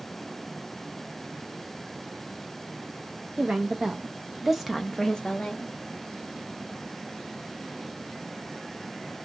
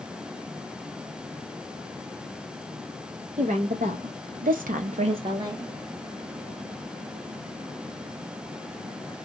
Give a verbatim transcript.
He rang the bell, this time for his valet.